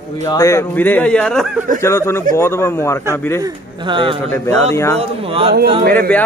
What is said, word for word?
ਤੇ ਵੀਰੇ ਯਾਰ ਚਲੋ ਤੁਹਾਨੂੰ ਬਹੁਤ ਬਹੁਤ ਮੁਬਾਰਕਾਂ ਵੀਰੇ ਤੇ ਤੁਹਾਡੇ ਵਿਆਹ ਦੀਆਂ। ਮੇਰੇ ਵਿਆਹ